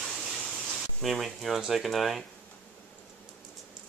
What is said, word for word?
Mimi, you wanna say goodnight?